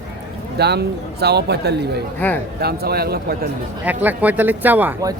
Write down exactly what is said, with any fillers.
দাম চাওয়া পঁয়তাল্লিশ ভাই। হ্যাঁ, দাম চাওয়া এক লাখ পঁয়তাল্লিশ। এক লাখ পঁয়তাল্লিশ চাওয়া।